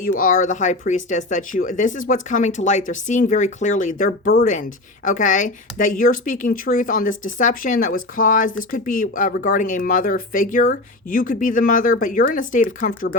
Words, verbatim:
you are the high priestess, that you, this is what's coming to light. They're seeing very clearly. They're burdened, okay? That you're speaking truth on this deception that was caused. This could be uh, regarding a mother figure. You could be the mother, but you're in a state of comfortability.